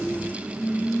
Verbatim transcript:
(no speech)